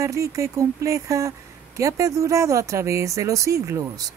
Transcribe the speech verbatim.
rica y compleja que ha perdurado a través de los siglos.